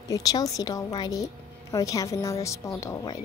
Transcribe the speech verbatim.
your Chelsea doll ride it, or you can have another small doll ride it.